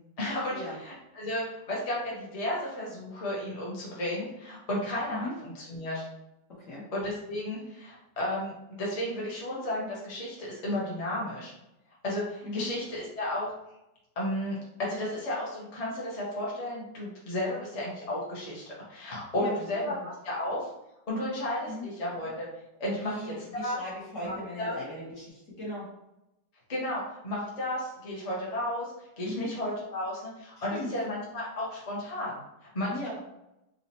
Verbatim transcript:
Und Ja. also, weil es gab ja diverse Versuche, ihn umzubringen und keiner hat Mhm. funktioniert. Okay. Und deswegen ähm, deswegen würde ich schon sagen, dass Geschichte ist immer dynamisch. Also, Mhm. Geschichte ist ja auch ähm, also, das ist ja auch so, du kannst dir das ja vorstellen, du selber bist ja eigentlich auch Geschichte. Und Ja, du selber genau. wachst ja auf und du entscheidest Mhm. dich ja heute. Ent mache ich Wie jetzt wie das? schreibe ich Mache heute ich meine das? eigene Geschichte? Genau. Genau. Mache ich das? Gehe ich heute raus? Gehe ich Mhm. nicht heute raus, ne? Und das ist Stimmt. ja manchmal auch spontan. Manchmal Ja.